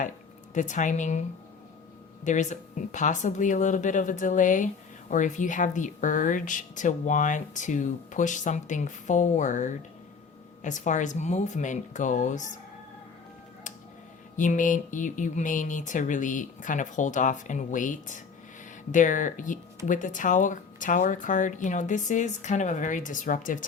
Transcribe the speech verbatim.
the timing, there is possibly a little bit of a delay, or if you have the urge to want to push something forward as far as movement goes, you may you, you may need to really kind of hold off and wait. There, with the Tower Tower card, you know, this is kind of a very disruptive